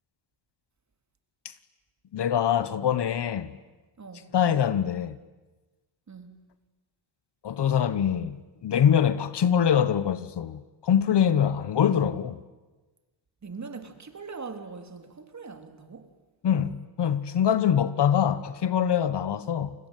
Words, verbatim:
내가 저번에 어, 식당에 갔는데 응. 어떤 사람이 냉면에 바퀴벌레가 들어가 있어서 컴플레인을 안 걸더라고. 냉면에 바퀴벌레가 들어가 있었는데 컴플레인 안 했다고? 응, 그냥 중간쯤 먹다가 바퀴벌레가 나와서